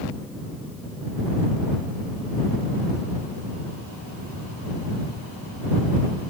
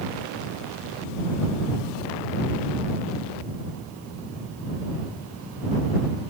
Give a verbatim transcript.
(no speech)